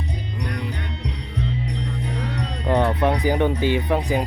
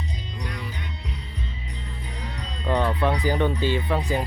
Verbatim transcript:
ก็ฟังเสียงดนตรีฟังเสียง